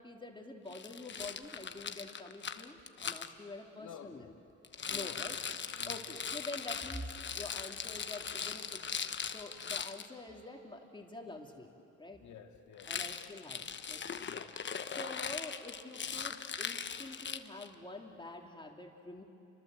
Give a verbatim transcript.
Pizza, does it bother your body? Like, do you get tummy flu? I'm asking you as a person. No. No, right? Okay. So then that means your answer is that even if it's, so the answer is that pizza loves me, right? Yes, yes. And I still have it. So now if you could instantly have one bad habit removed